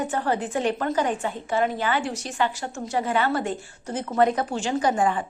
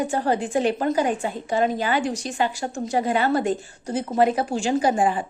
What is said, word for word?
याचं हळदीचं लेपन करायचं आहे, कारण या दिवशी साक्षात तुमच्या घरामध्ये तुम्ही कुमारिका पूजन करणार आहात.